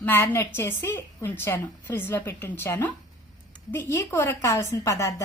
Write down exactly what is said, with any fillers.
Marinate చేసి ఉంచాను, fridge లో పెట్టి ఉంచాను. ఈ కూరకు కావాల్సిన పదార్థాలు